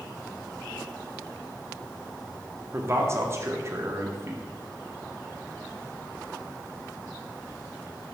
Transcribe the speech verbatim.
Her thoughts outstripped her arrogant feet.